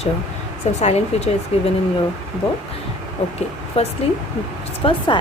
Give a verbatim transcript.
So silent feature is given in your book. Okay, firstly, first